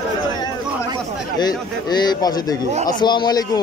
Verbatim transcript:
এই এই পাশে দেখি। আসসালামু আলাইকুম।